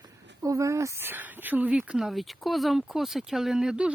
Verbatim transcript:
овес. Чоловік навіть козам косить, але не дуже.